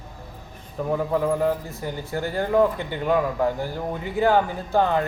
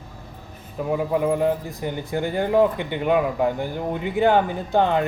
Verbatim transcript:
ഇഷ്ടംപോലെ പല പല ഡിസൈനിൽ ചെറിയ ചെറിയ ലോക്കറ്റുകളാണ് കേട്ടോ. എന്താ വെച്ചാൽ ഒരു ഗ്രാമിന് താഴെ